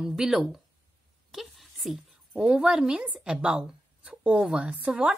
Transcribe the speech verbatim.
below. Okay, see, over means above. So over. So what